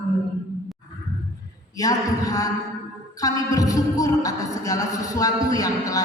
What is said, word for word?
Ya Tuhan, kami bersyukur atas segala sesuatu yang telah